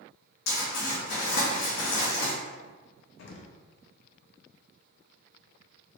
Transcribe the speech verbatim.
(no speech)